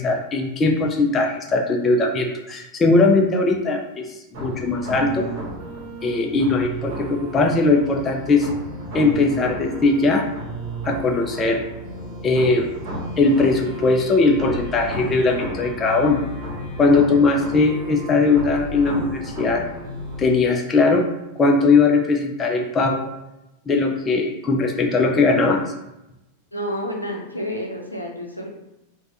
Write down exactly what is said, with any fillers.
¿En qué porcentaje está tu endeudamiento? Seguramente ahorita es mucho más alto eh, y no hay por qué preocuparse. Lo importante es empezar desde ya a conocer eh, el presupuesto y el porcentaje de endeudamiento de cada uno. Cuando tomaste esta deuda en la universidad, ¿tenías claro cuánto iba a representar el pago de lo que, con respecto a lo que ganabas? No, nada que ver, o sea, yo solo